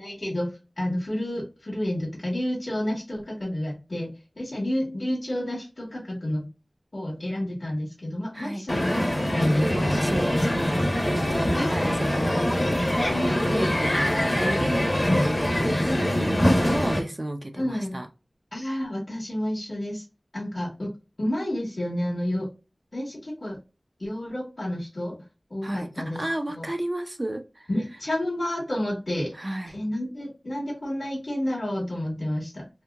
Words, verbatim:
ないけど、あのフル、フルエンドとか流暢な人価格があって、私は流、流暢な人価格の方を選んでたんですけど、ま、マキさんは選んでたんですよ。レッスンを受けてましうん、た。ああ、私も一緒です。なんかう、うまいですよね。あのよ、私結構ヨーロッパの人多かはい。ったんですああ、けわかど、ります。めっちゃうまーと思って、はえ、い。なんで、なんでこんないけんだろうと思ってました。